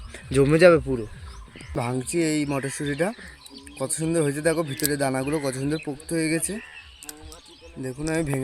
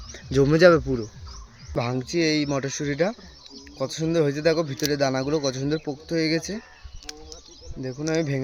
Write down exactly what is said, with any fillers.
জমে যাবে পুরো। ভাঙছি এই মটরশুঁটিটা, কত সুন্দর হয়েছে দেখো, ভিতরে দানাগুলো কত সুন্দর পোক্ত হয়ে গেছে। দেখুন আমি ভেঙে